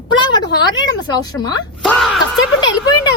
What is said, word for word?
ఇప్పులాగా వాడు హార్న్ వేయడం అసలు అవసరమా? కాసేపు వెళ్ళిపోయింది.